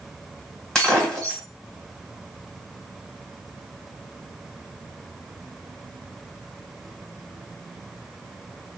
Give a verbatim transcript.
(no speech)